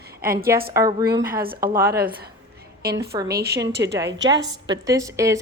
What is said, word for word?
And yes, our room has a lot of information to digest, but this is